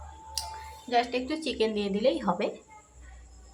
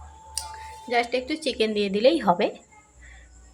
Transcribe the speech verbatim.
Just একটু chicken দিয়ে দিলেই হবে।